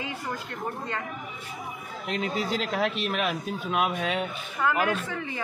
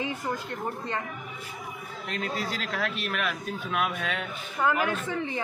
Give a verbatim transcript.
यही सोच के वोट दिया। लेकिन नीतीश जी ने कहा कि ये मेरा अंतिम चुनाव है। हाँ, और सुन लिया।